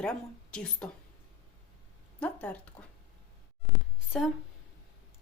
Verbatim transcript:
тремо тісто на тертку. Все.